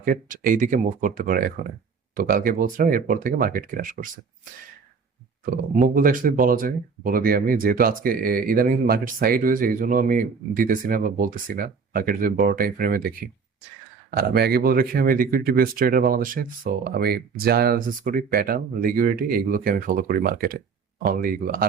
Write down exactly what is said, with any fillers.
Market এইদিকে move করতে পারে এখন। তো কালকে বলছিলাম এরপর থেকে মার্কেট ক্র্যাশ করছে। তো মুভগুলো একসাথে বলা যায়, বলে দিই আমি, যেহেতু আজকে ইদানিং মার্কেট সাইড হয়েছে এই জন্য আমি দিতেছি না বা বলতেছি না, মার্কেট যদি বড় টাইম ফ্রেমে দেখি। আর আমি আগে বলে রাখি আমি লিকুইডিটি বেসড ট্রেডার বাংলাদেশে, সো আমি যা অ্যানালাইসিস করি প্যাটার্ন, লিকুইডিটি, এইগুলোকে আমি ফলো করি মার্কেটে, অনলি এগুলো। আর